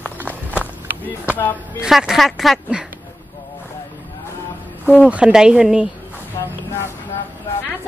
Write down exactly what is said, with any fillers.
คักคักคักโอ้คันใดเฮือนนี่